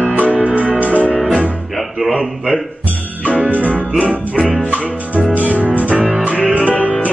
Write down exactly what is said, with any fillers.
Я трамвай, и the